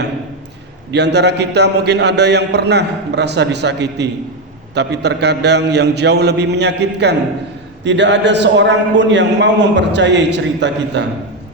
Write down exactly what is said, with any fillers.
Di antara kita mungkin ada yang pernah merasa disakiti, tapi terkadang yang jauh lebih menyakitkan, tidak ada seorang pun yang mau mempercayai cerita kita.